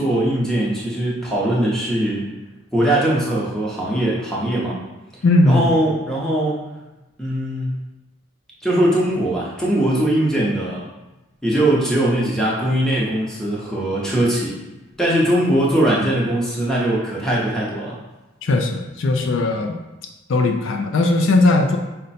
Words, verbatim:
做硬件，其实讨论的是国家政策和行业行业嘛。然嗯后然后嗯，就说中国吧，中国做硬件的也就只有那几家供应链公司和车企，但是中国做软件的公司那就可太多太多了。确实就是都离不开嘛。但是现在中